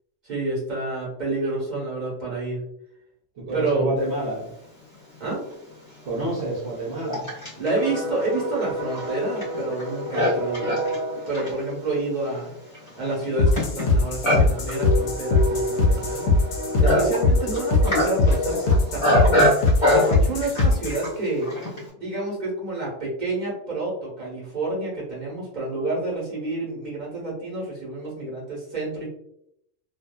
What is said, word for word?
Sí, está peligroso, la verdad, para ir. ¿Tú conoces Pero, Guatemala? ¿ah? ¿Conoces Guatemala? La he visto, he visto la frontera, pero nunca he entrado. Pero, por ejemplo, he ido a, a las ciudades que están ahora en la mera frontera con Guatemala. Especialmente no la frontera, Tapachula es una ciudad que, digamos que es como la pequeña proto California que tenemos, pero en lugar de recibir migrantes latinos, recibimos migrantes centro